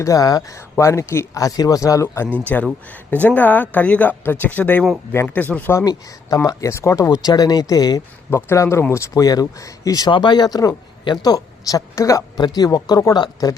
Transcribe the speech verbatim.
వారికి ఆశీర్వచనాలు అందించారు. నిజంగా కలియుగ ప్రత్యక్ష దైవం వెంకటేశ్వర స్వామి తమ ఎస్కోట వచ్చాడనైతే భక్తులందరూ మురిసిపోయారు. ఈ శోభాయాత్రను ఎంతో చక్కగా ప్రతి ఒక్కరు కూడా